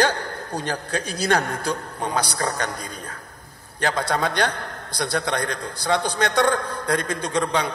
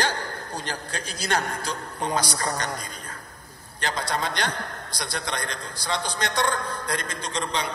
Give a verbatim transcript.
punya keinginan untuk memaskerkan dirinya. Ya Pak Camat ya, pesan saya terakhir itu, seratus meter dari pintu gerbang